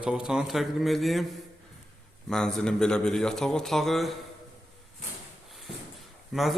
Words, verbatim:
Yataq otağını təqdim edeyim. Mənzilin belə bir yataq otağı.